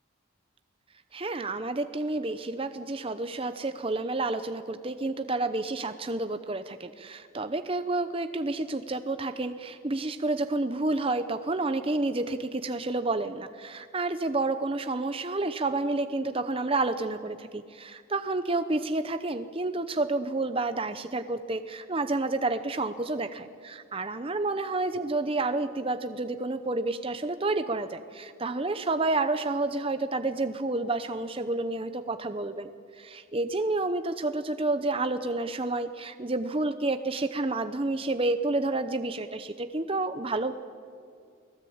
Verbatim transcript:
হ্যাঁ, আমাদের টিমে বেশিরভাগ যে সদস্য আছে খোলামেলা আলোচনা করতেই কিন্তু তারা বেশি স্বাচ্ছন্দ্য বোধ করে থাকেন। তবে কেউ, কেউ, কেউ একটু বেশি চুপচাপও থাকেন। বিশেষ করে যখন ভুল হয় তখন অনেকেই নিজে থেকে কিছু আসলে বলেন না। আর যে বড় কোনো সমস্যা হলে সবাই মিলে কিন্তু তখন আমরা আলোচনা করে থাকি। তখন কেউ পিছিয়ে থাকেন কিন্তু ছোট ভুল বা দায় স্বীকার করতে মাঝে, মাঝে তারা একটু সংকোচও দেখায়। আর আমার মনে হয় যে যদি আরো ইতিবাচক যদি কোনো পরিবেশটা আসলে তৈরি করা যায় তাহলে সবাই আরো সহজে হয়তো তাদের যে ভুল বা সমস্যাগুলো নিয়ে হয়তো কথা বলবেন। এই যে নিয়মিত ছোট ছোট যে আলোচনার সময় যে ভুলকে একটা শেখার মাধ্যম হিসেবে তুলে ধরার যে বিষয়টা সেটা কিন্তু ভালো